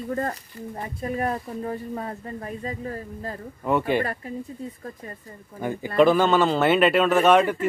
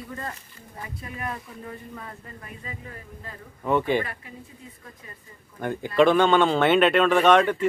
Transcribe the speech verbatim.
కూడా యాక్చువల్గా కొన్ని రోజులు మా హస్బెండ్ వైజాగ్ లో ఉన్నారు, అక్కడ నుంచి తీసుకొచ్చారు సార్. ఎక్కడ ఉన్నా మనం మైండ్ అటే ఉంటుంది కాబట్టి